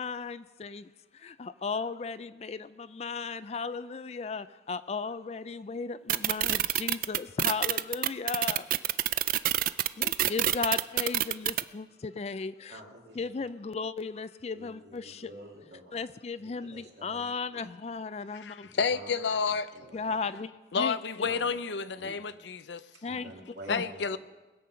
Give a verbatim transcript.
mind, saints. I already made up my mind. Hallelujah. I already made up my mind. Jesus. Hallelujah. Let's give God praise in this place today. Give him glory. Let's give him worship. Let's give him the honor. Thank you, Lord. God, we Lord, we wait on you in the name of Jesus. Thank you. Thank you, Lord.